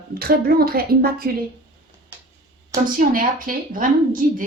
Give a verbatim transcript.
très blanc, très immaculé. Comme si on est appelé, vraiment guidé.